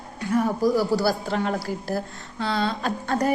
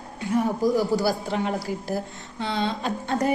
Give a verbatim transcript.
പുതുവസ്ത്രങ്ങളൊക്കെ ഇട്ട് അതായത്